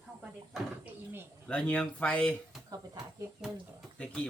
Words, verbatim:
เข้าไปได้ไปกับอีเมลแล้วเงียงไฟเข้าไปถ่ายเก็บเงินก่อนตะกี้